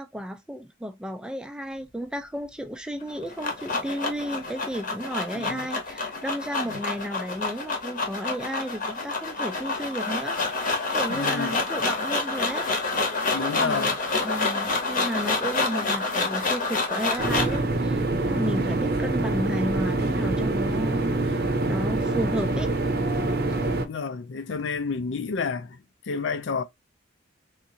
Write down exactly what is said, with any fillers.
quá phụ thuộc vào a i, chúng ta không chịu suy nghĩ, không chịu tư duy, cái gì cũng hỏi a i. Đâm ra một ngày nào đấy nếu mà không có a i thì chúng ta không thể tư duy được nữa, kiểu như là nó tự động lên rồi đấy. Đúng rồi. Nên là nó cũng là một mặt của tiêu cực của a i đấy. Mình phải biết cân bằng hài hòa thế nào cho nó nó phù hợp ấy. Rồi, thế cho nên mình nghĩ là cái vai trò